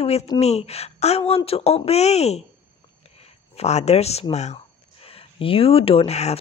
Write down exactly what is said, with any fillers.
with me. I want to obey. Father smiled. You don't have